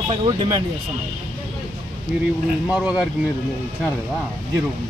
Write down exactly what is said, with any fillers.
Demand చేస్తున్నాం. మీరు ఇప్పుడు ఎంఆర్ఓ గారికి మీరు ఇచ్చినారు కదా జీరో